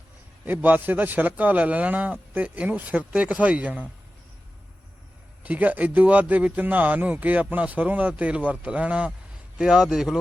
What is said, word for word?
ਇਹ ਬਸ ਇਹਦਾ ਛਿਲਕਾ ਲੈ ਲੈਣਾ ਤੇ ਇਹਨੂੰ ਸਿਰ ਤੇ ਘਸਾਈ ਜਾਣਾ, ਠੀਕ ਹੈ। ਇਦੋਂ ਬਾਅਦ ਦੇ ਵਿੱਚ ਨਹਾ ਨੂ ਕੇ ਆਪਣਾ ਸਰੋਂ ਦਾ ਤੇਲ ਵਰਤ ਲੈਣਾ। ਤੇ ਆਹ ਦੇਖ ਲਓ